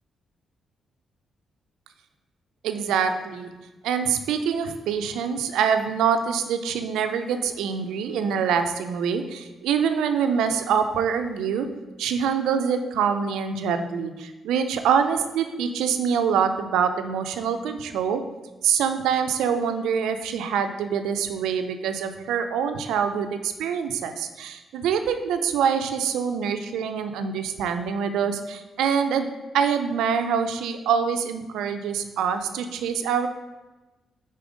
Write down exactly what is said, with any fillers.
Exactly. And speaking of patience, I have noticed that she never gets angry in a lasting way. Even when we mess up or argue, she handles it calmly and gently, which honestly teaches me a lot about emotional control. Sometimes I wonder if she had to be this way because of her own childhood experiences. Do you think that's why she's so nurturing and understanding with us? And I admire how she always encourages us to chase our